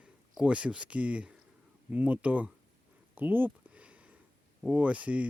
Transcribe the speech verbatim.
Косівський мотоклуб. Ось, і